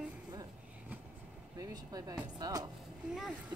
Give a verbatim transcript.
Maybe you should play by yourself. No.